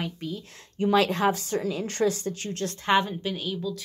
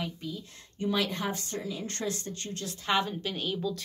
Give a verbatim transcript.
might be. You might have certain interests that you just haven't been able